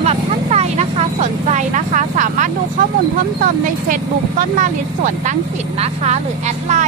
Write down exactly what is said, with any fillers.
สำหรับท่านใดนะคะสนใจนะคะสามารถดูข้อมูลเพิ่มเติมใน เฟซบุ๊ก ต้นมาลิสสวนตั้งสินนะคะหรือแอดไลน์